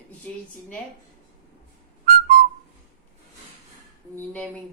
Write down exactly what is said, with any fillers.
işin içine ninemin